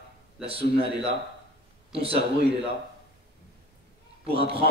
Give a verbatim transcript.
la sunna elle est là, ton cerveau il est là pour apprendre.